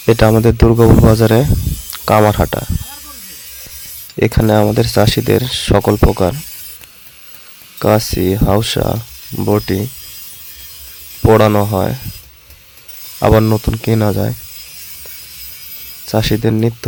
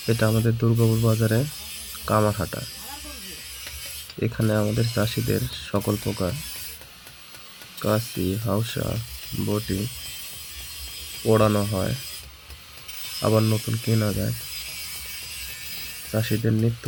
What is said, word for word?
এটা আমাদের দুর্গাপুর বাজারে কামারহাটা। এখানে আমাদের চাষিদের সকল প্রকার কাশি, হাউসা, বটি পোড়ানো হয়, আবার নতুন কেনা যায়। চাষিদের নিত্য